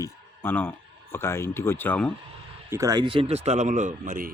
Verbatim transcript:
మనం ఒక ఇంటికి వచ్చాము. ఇక్కడ ఐదు సెంట్ల స్థలంలో మరి